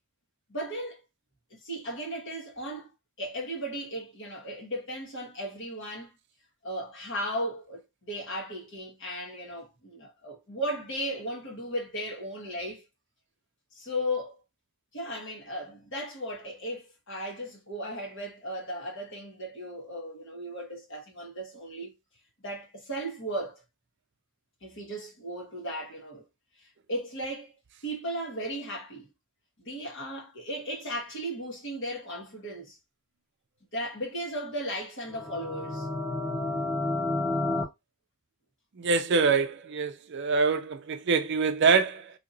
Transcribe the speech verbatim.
But then, see, again, it is on everybody. It, you know, it depends on everyone, uh, how they are taking, and you know, uh, what they want to do with their own life. So yeah, I mean, uh, that's what, if I just go ahead with uh, the other thing that you uh, you know we were discussing on this only, that self-worth. If we just go to that, you know it's like people are very happy. They are it, it's actually boosting their confidence, that because of the likes and the followers. Yes, you're right. Yes, uh, I would completely agree with that.